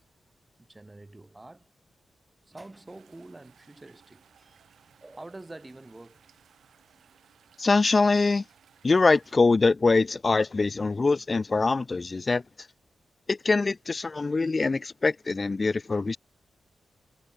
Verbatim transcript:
Generative art sounds so cool and futuristic. How does that even work? Essentially, you write code that creates art based on rules and parameters you set. It can lead to some really unexpected and beautiful results.